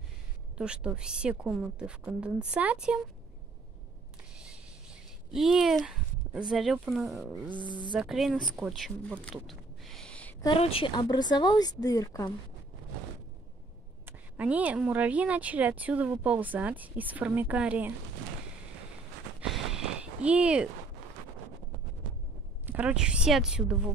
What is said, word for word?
То, что все комнаты в конденсате. И залепано, заклеено скотчем. Вот тут. Короче, образовалась дырка. Они, муравьи, начали отсюда выползать из формикария. И, короче, все отсюда